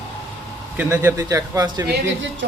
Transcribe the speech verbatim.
ਕਿੰਨੇ ਚਿਰ ਦੀ ਚੈੱਕ ਪਾਸ ਚ ਵੀਰ ਜੀ?